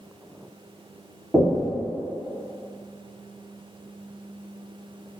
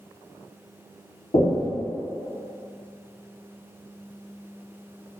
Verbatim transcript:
(no speech)